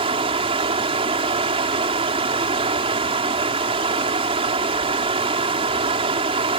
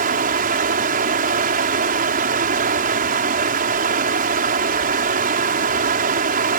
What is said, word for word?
(no speech)